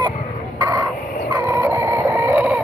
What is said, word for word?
(no speech)